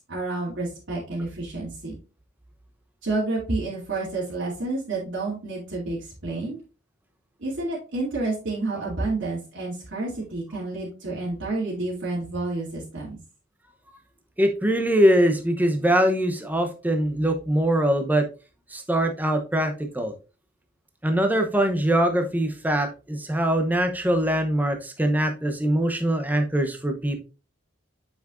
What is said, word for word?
around respect and efficiency. Geography enforces lessons that don't need to be explained. Isn't it interesting how abundance and scarcity can lead to entirely different value systems? It really is because values often look moral but start out practical. Another fun geography fact is how natural landmarks can act as emotional anchors for people.